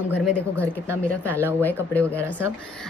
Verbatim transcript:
घर में देखो घर कितना मेरा फैला हुआ है, कपड़े वगैरह सब।